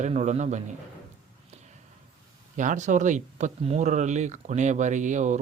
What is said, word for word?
ನೋಡೋಣ ಬನ್ನಿ. ಎರಡು ಸಾವಿರದ ಇಪ್ಪತ್ತ್ಮೂರರಲ್ಲಿ ಕೊನೆಯ ಬಾರಿಗೆ ಅವರು